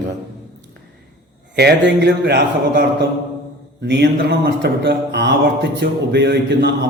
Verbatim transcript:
ഏതെങ്കിലും രാസപദാർത്ഥം നിയന്ത്രണം നഷ്ടപ്പെട്ട് ആവർത്തിച്ച് ഉപയോഗിക്കുന്ന